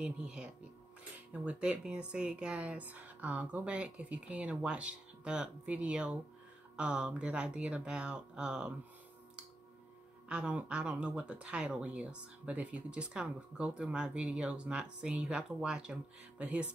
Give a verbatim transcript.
and he happy. And with that being said, guys, uh, go back if you can and watch the video um, that I did about um, I don't I don't know what the title is, but if you could just kind of go through my videos, not saying you have to watch them, but his